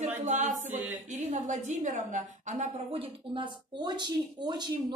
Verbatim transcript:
Классы. Вот Ирина Владимировна, она проводит у нас очень-очень много.